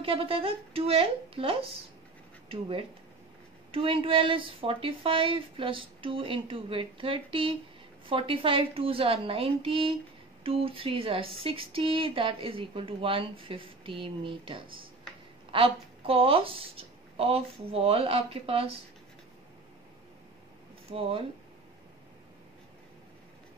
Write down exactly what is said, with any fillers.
क्या बताया था, to L plus two width, two into L is forty five plus two into width thirty, forty five twos are ninety, to threes are sixty, that is equal to one fifty metres. अब cost of wall आपके पास, wall